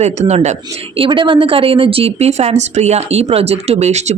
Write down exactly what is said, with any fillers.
എത്തുന്നുണ്ട്. ഇവിടെ വന്ന് കരയുന്ന ജി പി ഫാൻസ് പ്രിയ ഈ പ്രൊജക്റ്റ് ഉപേക്ഷിച്ചു